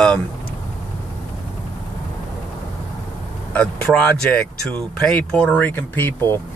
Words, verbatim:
um, a project to pay Puerto Rican people